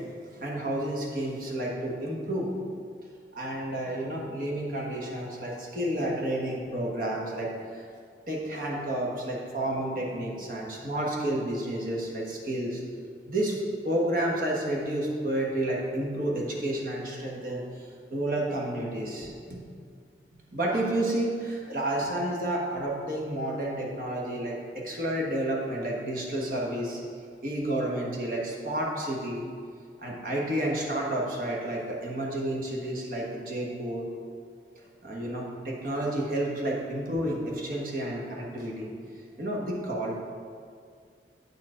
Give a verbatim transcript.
and housing schemes like to improve and uh, you know living conditions like skill uh, training programs like tech handcuffs like farming techniques and small scale businesses like skills. These programs has reduced poverty like improve education and strengthen rural communities. But if you see, Rajasthan is the adopting modern technology like accelerate development like digital service, e-government, like smart city, and I T and startups, right? Like emerging in cities like Jaipur, uh, you know, technology helps like improving efficiency and connectivity. You know, the call